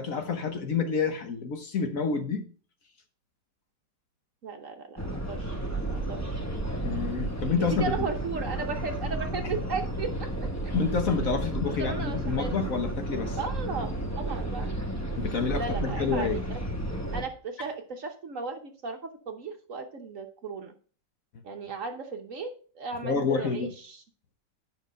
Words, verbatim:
عارفه الحاجات القديمه اللي هي اللي بصي بتموت دي. لا لا لا لا ما اقدرش ما اقدرش. طب انت اصلا انا فرفوره، انا بحب انا بحب الاكل. انت اصلا بتعرفي تطبخي يعني في المطبخ ولا بتاكلي بس؟ اه طبعا بقى. بتعملي اكتر حاجه حلوه ايه؟ انا اكتشفت اكتشفت مواهبي بصراحه في الطبيخ وقت الكورونا. يعني قعدنا في البيت اعمل عيش